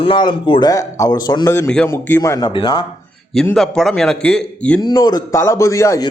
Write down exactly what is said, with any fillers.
சொன்னாலும் கூட அவர் சொன்னது மிக முக்கியமாக என்ன அப்படின்னா, இந்த படம் எனக்கு இன்னொரு தளபதியாக